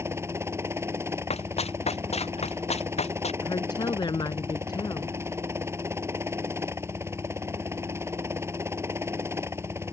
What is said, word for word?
Hotel there mighty big town.